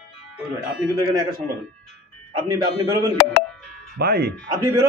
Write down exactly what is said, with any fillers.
আপনি কিন্তু এখানে একা সম্ভব আপনি আপনি বেরোবেন কেন ভাই? আপনি বেরো